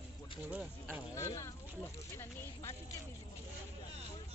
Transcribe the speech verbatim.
Pura. Ah, no.